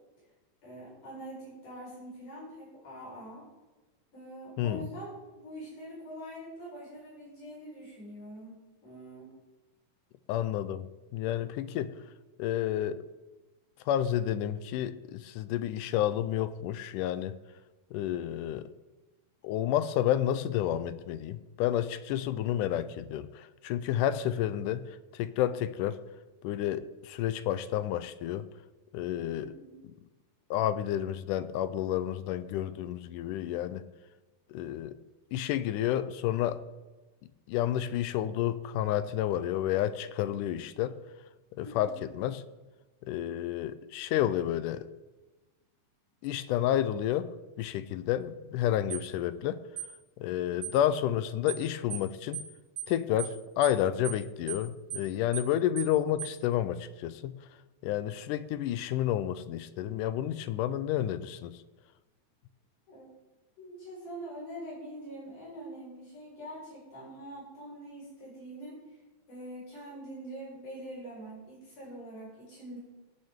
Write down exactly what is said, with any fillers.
Eee, analitik dersin filan hep A A. Eee, o Hmm. yüzden bu işleri kolaylıkla başarabileceğini düşünüyorum. Eee, Anladım. Yani peki e, farz edelim ki sizde bir işe alım yokmuş. Yani e, olmazsa ben nasıl devam etmeliyim? Ben açıkçası bunu merak ediyorum. Çünkü her seferinde tekrar tekrar böyle süreç baştan başlıyor. E, abilerimizden, ablalarımızdan gördüğümüz gibi yani e, işe giriyor, sonra yanlış bir iş olduğu kanaatine varıyor veya çıkarılıyor işten. E, fark etmez. E, şey oluyor böyle, işten ayrılıyor bir şekilde herhangi bir sebeple. E, daha sonrasında iş bulmak için tekrar aylarca bekliyor. E, yani böyle biri olmak istemem açıkçası. Yani sürekli bir işimin olmasını isterim. Ya bunun için bana ne önerirsiniz? eee, Bunun için sana önerebileceğim en önemli şey gerçekten hayattan ne istediğini eee, kendince belirlemen, içsel olarak içinde